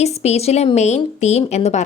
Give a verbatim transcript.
ഈ സ്പീച്ചിലെ main theme എന്ന് പറയുന്നത്